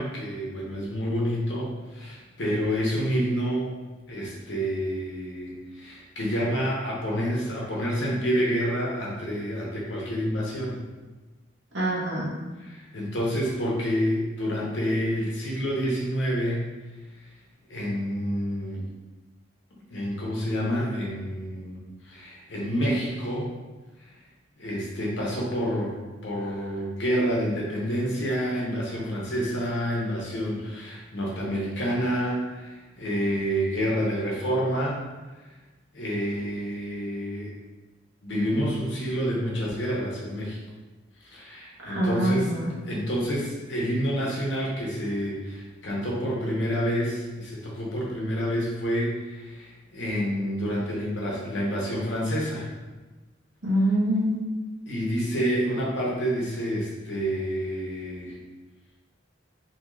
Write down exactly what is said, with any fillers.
que, bueno, es muy bonito, pero es un himno, este, que llama a ponerse, a ponerse en pie de guerra ante, ante cualquier invasión. Entonces, porque durante el siglo diecinueve, en, en ¿cómo se llama? En, en México, este, pasó por, por guerra de independencia, invasión francesa, invasión norteamericana, eh, guerra de reforma. Eh, vivimos un siglo de muchas guerras en México. Entonces, entonces el himno nacional que se cantó por primera vez y se tocó por primera vez fue en, durante la invasión francesa. Y dice, una parte dice, este,